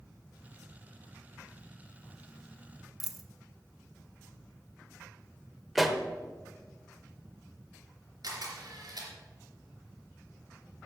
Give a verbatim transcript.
(no speech)